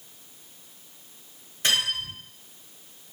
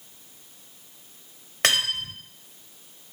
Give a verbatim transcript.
(no speech)